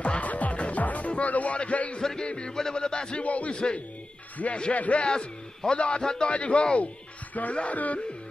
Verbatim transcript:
Murder Water Kings for the game. Ready for the match? What we say? Yes, yes, yes. Hold on, time to go.